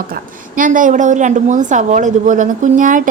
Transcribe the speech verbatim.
നോക്കാം. ഞാൻ എന്താ ഇവിടെ ഒരു രണ്ട് മൂന്ന് സവോള ഇതുപോലെ ഒന്ന് കുഞ്ഞായിട്ട്